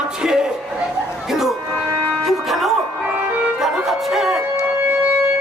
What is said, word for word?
কিন্তু কিন্তু কেন কেন কাছে